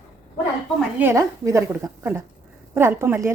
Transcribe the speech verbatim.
ഒരല്പം മല്ലിയില വിതറി കൊടുക്കാം. കണ്ടോ, ഒരല്പം മല്ലിയില